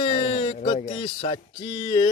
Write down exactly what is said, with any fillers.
कती साची